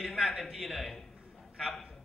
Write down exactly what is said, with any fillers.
หน้าเต็มที่เลยครับ